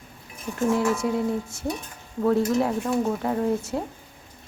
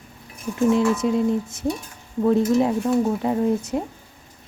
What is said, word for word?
একটু নেড়ে চেড়ে নিচ্ছি। বড়িগুলো একদম গোটা রয়েছে,